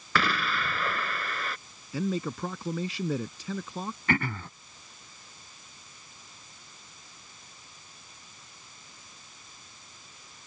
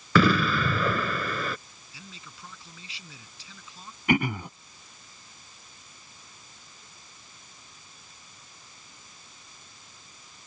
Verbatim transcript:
Then make a proclamation that at ten o'clock...